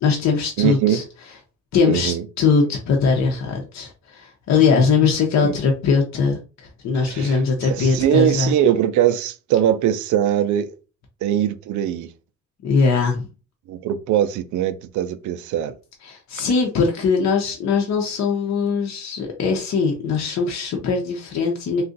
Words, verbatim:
Nós temos tudo. Uhum. Temos uhum. tudo para dar errado. Aliás, lembras-te daquela terapeuta que nós fizemos a terapia sim, de casal? Sim, sim, eu por acaso estava a pensar em ir por aí. Yeah. O propósito, não é que tu estás a pensar? Sim, porque nós, nós não somos, é assim, nós somos super diferentes e